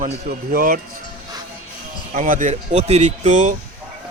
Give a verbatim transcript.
সম্মানিত ভিউয়ার্স, আমাদের অতিরিক্ত